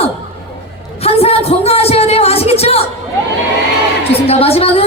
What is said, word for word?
항상 건강하셔야 돼요. 아시겠죠? 네. 좋습니다. 마지막은